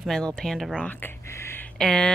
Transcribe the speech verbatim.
my little panda rock. And